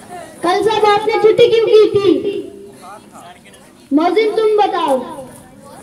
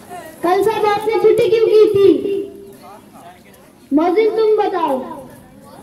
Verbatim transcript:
कल साहब आपने छुट्टी क्यों की थी? मौजिन तुम बताओ।